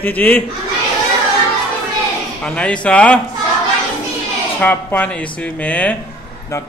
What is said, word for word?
Jadi Anaisa Chapan isume